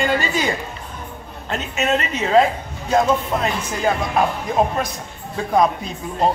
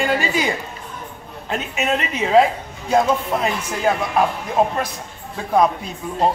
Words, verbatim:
end of the day, at the end of the day, right, you have to find, say, you have to have the oppressor, because people